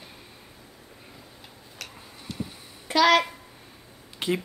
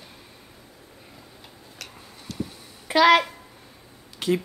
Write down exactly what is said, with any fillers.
Cut. Keep